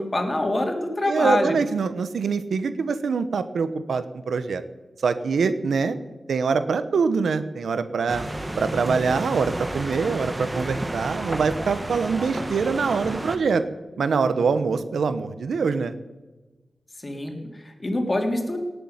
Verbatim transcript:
preocupar na hora do trabalho ali. Exatamente, não não significa que você não tá preocupado com o projeto, só que, né, tem hora pra tudo, né, tem hora pra pra trabalhar, hora pra comer, hora pra conversar, não vai ficar falando besteira na hora do projeto, mas na hora do almoço, pelo amor de Deus, né. Sim, e não pode mistu